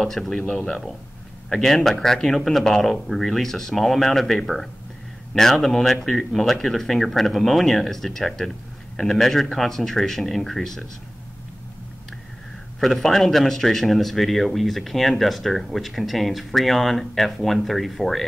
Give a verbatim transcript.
relatively low level. Again, by cracking open the bottle, we release a small amount of vapor. Now the molecular, molecular fingerprint of ammonia is detected, and the measured concentration increases. For the final demonstration in this video, we use a can duster which contains Freon F one thirty-four A.